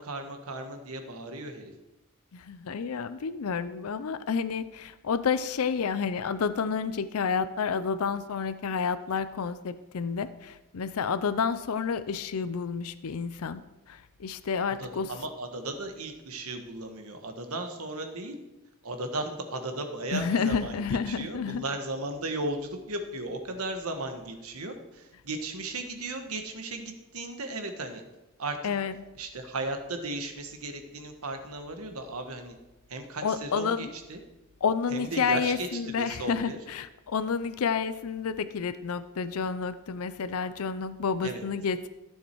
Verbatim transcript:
karma karma diye bağırıyor herif. Ya bilmiyorum ama hani o da şey ya hani adadan önceki hayatlar, adadan sonraki hayatlar konseptinde. Mesela adadan sonra ışığı bulmuş bir insan. İşte artık o Adada, s- ama adada da ilk ışığı bulamıyor. Adadan sonra değil. Adadan da adada bayağı bir zaman geçiyor. Bunlar zamanda yolculuk yapıyor. O kadar zaman geçiyor. Geçmişe gidiyor. Geçmişe gittiğinde evet hani artık evet. işte hayatta değişmesi gerektiğinin farkına varıyor da abi hani hem kaç O, sezon onun geçti onun hem de yaş geçti hikayesinde be son bir. onun hikayesinde de kilit nokta John Locke'tu mesela. John Locke babasını Evet. get